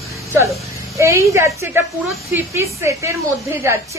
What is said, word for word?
চলো, এই যাচ্ছে, এটা পুরো থ্রি পিস সেটের মধ্যে যাচ্ছে,